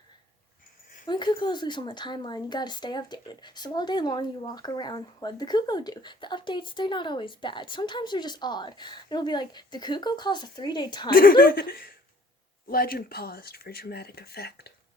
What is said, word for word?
When Kuko's loose on the timeline, you gotta stay updated. So all day long you walk around, what'd the Kuko do? The updates, they're not always bad. Sometimes they're just odd. It'll be like, the Kuko caused a three-day time loop? Legend paused for dramatic effect.